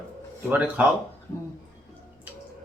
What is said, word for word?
এবারে খাও।